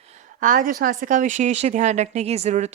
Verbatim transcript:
आज स्वास्थ्य का विशेष ध्यान रखने की ज़रूरत